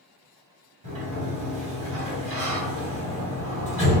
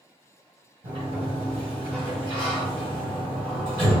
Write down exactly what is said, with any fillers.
(no speech)